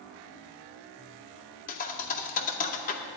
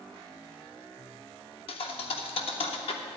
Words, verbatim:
(no speech)